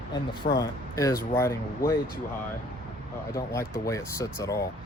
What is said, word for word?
in the front is riding way too high. Uh, I don't like the way it sits at all.